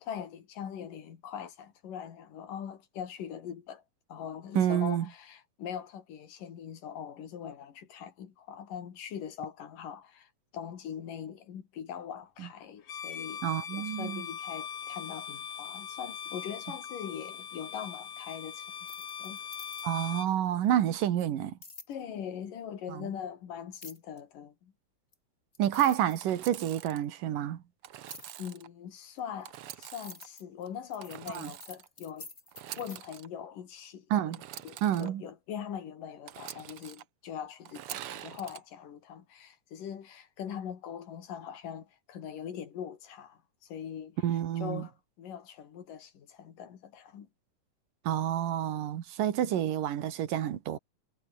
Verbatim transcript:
突然有点像是有点快闪，突然想说哦要去一个日本，然后那时候没有特别限定说哦就是为了要去看樱花，但去的时候刚好东京那一年比较晚开，所以有顺利开看到樱花，算是我觉得算是也有到满开的程度。哦，那很幸运哎。对，所以我觉得真的蛮值得的。你快闪是自己一个人去吗？嗯，算算是。我那时候原本有跟、嗯、有问朋友一起，嗯嗯，有因为他们原本有个打算就是就要去日本，就后来加入他们，只是跟他们沟通上好像可能有一点落差，所以就没有全部的行程跟着他们。哦，所以自己玩的时间很多。